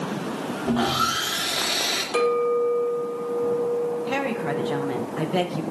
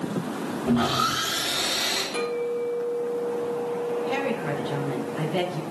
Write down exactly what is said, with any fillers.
Very further, gentlemen. I beg you.